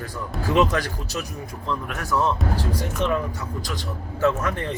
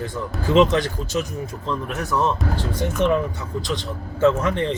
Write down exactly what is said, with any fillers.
그래서 그것까지 고쳐주는 조건으로 해서 지금 센서랑은 다 고쳐졌다고 하네요.